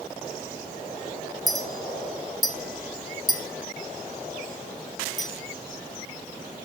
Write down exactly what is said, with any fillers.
(no speech)